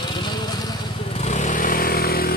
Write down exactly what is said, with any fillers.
(no speech)